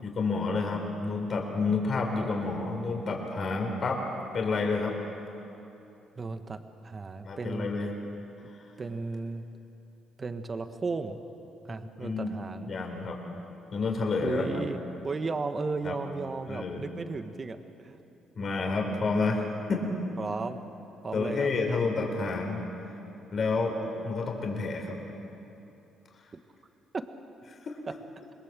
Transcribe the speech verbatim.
อยู่กับหมอเลยครับนูนตัดนูนภาพอยู่กับหมอนูนตัดหางปั๊บเป็นไรเลยครับโดนตัดหางเป็นเป็นไรเลยเป็นเป็นจระเข้อ่ะโดนตัดหางอย่างครับนูนเฉลยเฮ้ยแล้วครับโอ้ยยอมเออยครับอมยอมเอแบบนึกไม่อถึงจริงอ่ะมาครับพร้อมนะพร้อมพร้อจมเลยคระเข้รับถ้าโดนตัดหางแล้วมันก็ต้องเป็นแผลครับ